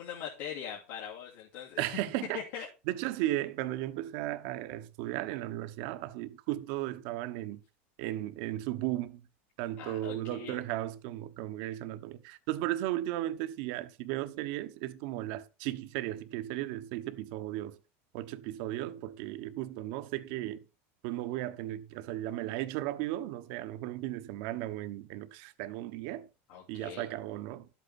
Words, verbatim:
una materia para vos, entonces. De hecho, sí, eh, cuando yo empecé a, a estudiar en la universidad, así justo estaban en, en, en su boom, tanto ah, okay. Doctor House como, como Grey's Anatomy. Entonces, por eso últimamente si, si veo series, es como las chiquiseries, así que series de seis episodios, ocho episodios, porque justo, ¿no? Sé que pues no voy a tener, o sea, ya me la he hecho rápido, no sé, a lo mejor un fin de semana o en, en lo que está en un día, okay. Y ya se acabó, ¿no?